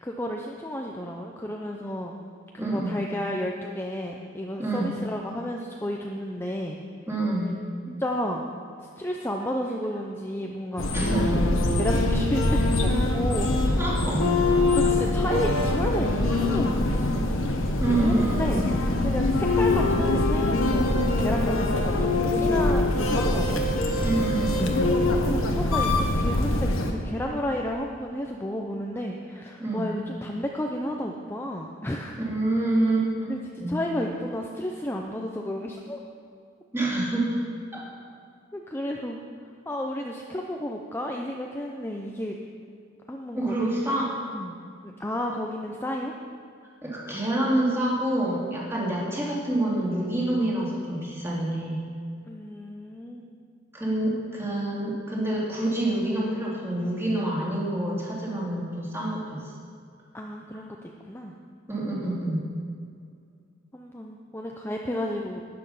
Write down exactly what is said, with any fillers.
그거를 신청하시더라고요. 그러면서 그거 음. 달걀 열두 개 이거 음. 서비스라고 하면서 저희 줬는데 음. 진짜 스트레스 안 받아서 그런지 뭔가 계란 느낌이 없고 진짜 차이가 정말 있어요. 근데 그냥 색깔만 다르고 계란 가지고 진한 하더라고요. 붉은색 계란 후라이를 한번 해서 먹어보는데 음. 와 이거 좀 담백하긴 하다 오빠. 음. 근데 진짜 차이가 있구나. 스트레스를 안 받아서 그런가. 그래서 아 우리도 시켜 먹어볼까 이 생각했는데 이게 한번 거기 싸. 아 거기는 싸요? 그 계란은 싸고 약간 야채 같은 거는 유기농이라서 좀 비싸네. 음. 근, 근, 근데 굳이 유기농 필요 없으면 유기농 아닌 거 찾으면 또 싼 것도 있어. 아 그런 것도 있구나. 응, 응, 응, 응. 한번 오늘 가입해가지고